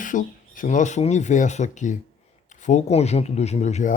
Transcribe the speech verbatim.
se o nosso universo aqui for o conjunto dos números reais,